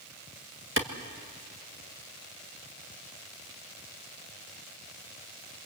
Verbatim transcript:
(no speech)